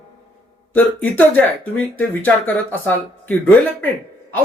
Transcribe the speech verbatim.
तर इथं जे आहे तुम्ही ते विचार करत असाल की डेव्हलपमेंट